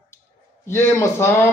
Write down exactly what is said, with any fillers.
ये मसाम